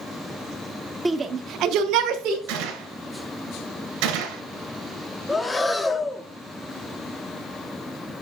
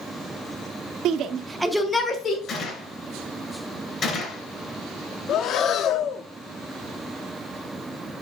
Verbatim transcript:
Leaving, and you'll never see...